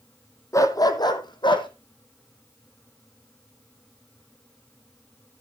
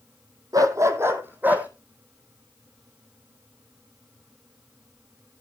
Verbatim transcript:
(no speech)